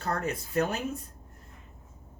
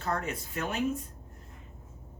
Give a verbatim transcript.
card as fillings.